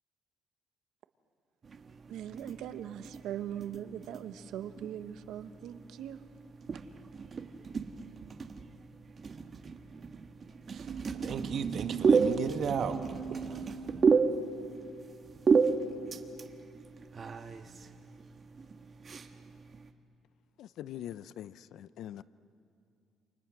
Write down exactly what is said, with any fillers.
Man, I got lost for a moment, but that was so beautiful. Thank you. Thank you. Thank you for letting me get it out. Eyes. That's the beauty of the space in and of